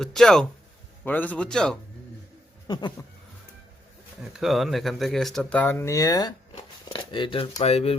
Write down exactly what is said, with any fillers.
বুঝছো? বড় কিছু বুঝছো? এখন এখান থেকে এক্সট্রা তার নিয়ে এইটার পাইপের